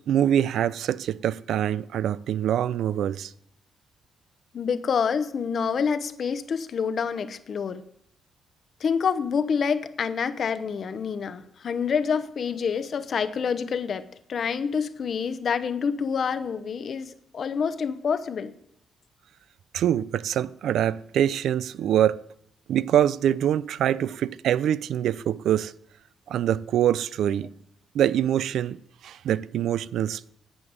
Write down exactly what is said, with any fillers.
movie have such a tough time adapting long novels? Because novel has space to slow down, explore. Think of book like Anna Karenina, hundreds of pages of psychological depth. Trying to squeeze that into two-hour movie is almost impossible. True, but some adaptations work because they don't try to fit everything, they focus on the core story, the emotion, that emotional spark.